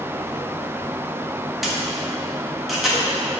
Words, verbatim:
(no speech)